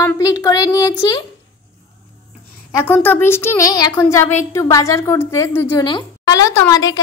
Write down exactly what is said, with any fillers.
Complete করে নিয়েছি। এখন তো বৃষ্টি নেই, এখন যাবো একটু বাজার করতে দুজনে। চলো তোমাদের